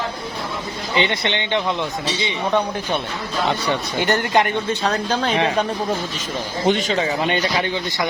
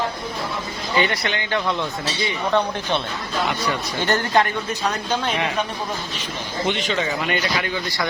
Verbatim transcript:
এইটা সেলাইটা ভালো আছে নাকি? মোটামুটি চলে। আচ্ছা আচ্ছা, এটা যদি কারিগর দিয়ে সাজা নিতাম না, এটার দামে পড়বে পঁচিশশো টাকা। পঁচিশশো টাকা মানে এটা কারিগর দিয়ে সাজা